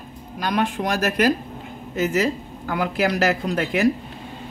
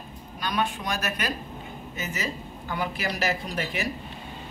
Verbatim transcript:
নামার সময় দেখেন এই যে আমার ক্যামেরা এখন দেখেন